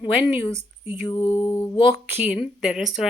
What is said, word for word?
when you you walk in the restaurant